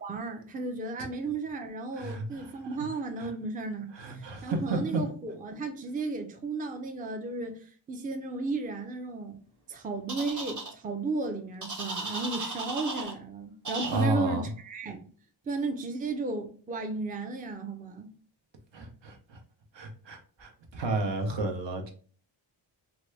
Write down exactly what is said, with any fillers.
玩儿，他就觉得啊没什么事儿，然后给你放个炮嘛，能有什么事儿呢？然后可能那个火它直接给冲到那个就是一些那种易燃的那种草堆、草垛里面去了，然后就烧起来了，然后旁边都是哦，柴，对啊，那直接就哇引燃了呀，好吗？太狠了，